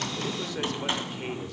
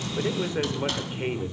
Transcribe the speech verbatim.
But it was as much a cane as